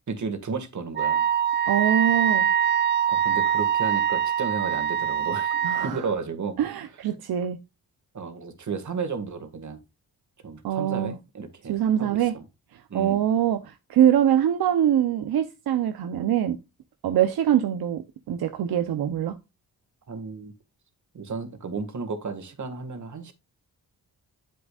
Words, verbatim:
일주일에 두 번씩 도는 거야. 어. 어 근데 그렇게 하니까 직장 생활이 안 되더라고. 너무 힘들어 가지고. 그렇지. 어 그래서 주에 삼 회 정도로 그냥 좀 삼사 회 어. 주 이렇게 하고 삼사 회? 있어. 음. 어 그러면 한 번 헬스장을 가면은 어 몇 시간 정도 인제 거기에서 머물러? 한 유산 그러니까 몸 푸는 것까지 시간 하면은 한 시